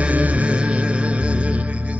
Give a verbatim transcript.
(no speech)